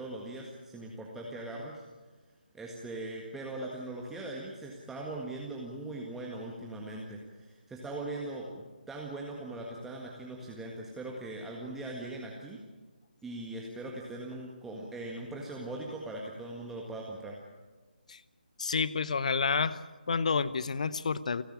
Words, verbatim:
todos los días, sin importar qué agarres. Este, pero la tecnología de ahí se está volviendo muy buena últimamente. Se está volviendo tan bueno como la que están aquí en Occidente. Espero que algún día lleguen aquí y espero que estén en un, en un precio módico para que todo el mundo lo pueda comprar. Sí, pues ojalá cuando empiecen a exportar